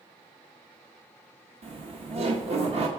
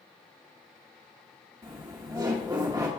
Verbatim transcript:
(no speech)